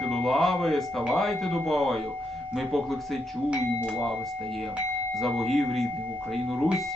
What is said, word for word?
До лави, ставайте до бою. Ми поклик сей чуємо, лави стаєм. За богів рідних Україну Русь